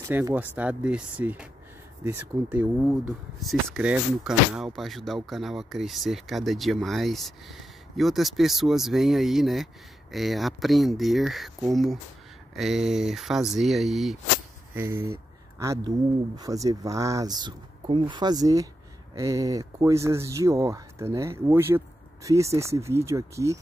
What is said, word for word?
tenha gostado desse, desse conteúdo. Se inscreve no canal para ajudar o canal a crescer cada dia mais. E outras pessoas vêm aí, né, é, aprender como é, fazer aí é, adubo, fazer vaso, como fazer é, coisas de horta, né? Hoje eu fiz esse vídeo aqui